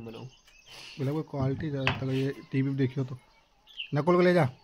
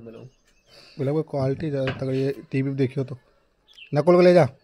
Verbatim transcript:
बोला वो क्वालिटी ज़्यादा तगड़ी है। टीवी देखियो तो नकुल को ले जा।